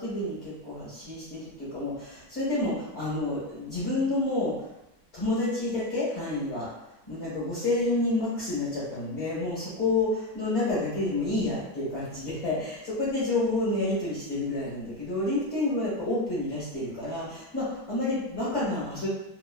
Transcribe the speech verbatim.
ティブに結構発信してるっていうか、もうそれでもあの自分のもう友達だけ範囲はなんかごせんにんマックスになっちゃったので、もうそこの中だけでもいいやっていう感じでそこで情報のやり取りしてるぐらいなんだけど、リンクティーンはやっぱオープンに出しているから、まあ、あまりバカな遊